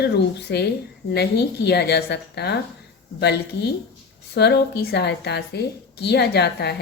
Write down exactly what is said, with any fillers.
रूप से नहीं किया जा सकता, बल्कि स्वरों की सहायता से किया जाता है।